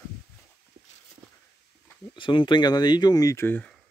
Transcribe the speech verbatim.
Você não tô enganado aí de um mídio aí.